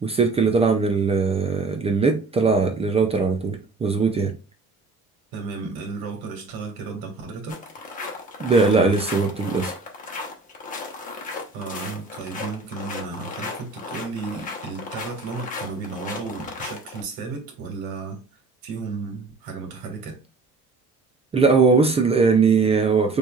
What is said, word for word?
والسلك اللي طالع من ال للليد طلع للراوتر على طول مظبوط يعني. تمام، الراوتر اشتغل كده قدام حضرتك؟ ده لا لسه برضه للأسف. آه طيب ممكن حضرتك كنت تقول لي التلات لمبات كانوا بينوروا بشكل ثابت ولا فيهم حاجة متحركة؟ لا هو بص ال- يعني هو